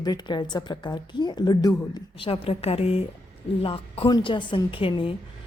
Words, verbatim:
Favourite खेळाचा प्रकार की लड्डू होली. अशा प्रकारे लाखोंच्या संख्येने